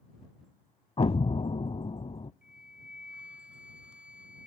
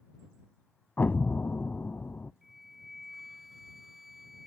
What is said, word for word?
(no speech)